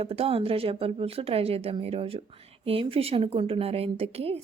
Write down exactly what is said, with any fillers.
చేపతో ఆంధ్ర చేపల పులుసు ట్రై చేద్దాం ఈరోజు. ఏం ఫిష్ అనుకుంటున్నారా ఇంతకీ?